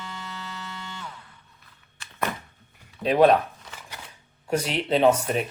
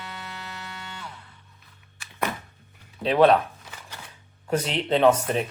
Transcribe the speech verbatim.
E voilà, così le nostre